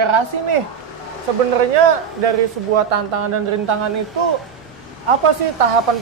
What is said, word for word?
Rasi nih, sebenarnya dari sebuah tantangan dan rintangan itu apa sih tahapan